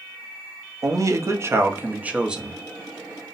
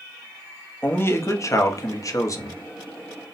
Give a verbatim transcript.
Only a good child can be chosen.